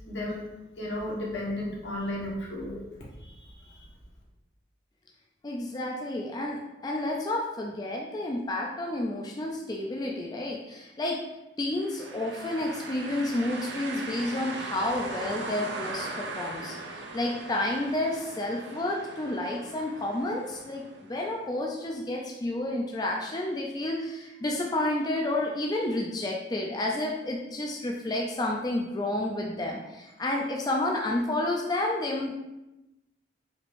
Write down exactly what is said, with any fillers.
They're, you know, dependent online approval. Exactly. And and let's not forget the impact on emotional stability, right? Like teens often experience mood swings based on how well their post performs. Like tying their self-worth to likes and comments. Like when a post just gets fewer interaction, they feel disappointed or even rejected as if it just reflects something wrong with them. And if someone unfollows them, they